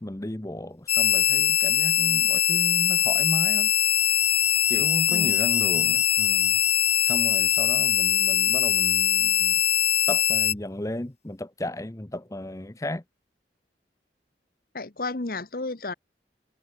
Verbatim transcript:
Mình đi bộ xong mình thấy cảm giác mọi thứ nó thoải mái lắm, kiểu có nhiều Ừ. năng lượng á. Ừ. Xong rồi sau đó mình mình bắt đầu mình tập ờ, dần lên, mình tập chạy, mình tập ờ, khác. Tại quanh nhà tôi toàn